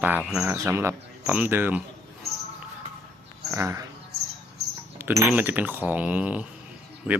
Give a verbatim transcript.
เปล่านะฮะสำหรับปั๊มเดิมอ่าตัวนี้มันจะเป็นของเว็บ